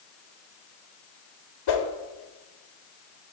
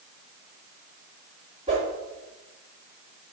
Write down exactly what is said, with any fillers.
(no speech)